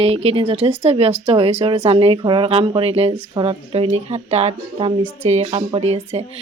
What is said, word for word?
এইকেইদিন যথেষ্ট ব্যস্ত হৈছোঁ আৰু জানেই ঘৰৰ কাম কৰিলে ঘৰত দৈনিক সাতটা আঠটা মিস্ত্ৰীয়ে কাম কৰি আছে।